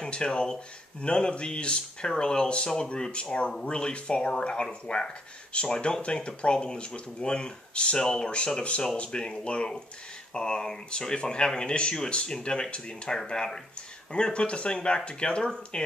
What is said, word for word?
until none of these parallel cell groups are really far out of whack. So I don't think the problem is with one cell or set of cells being low. Um, so if I'm having an issue, it's endemic to the entire battery. I'm going to put the thing back together and